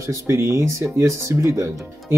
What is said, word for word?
experiência e acessibilidade.